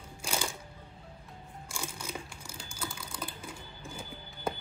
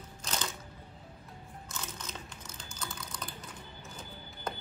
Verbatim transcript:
(no speech)